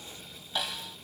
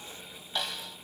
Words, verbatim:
(no speech)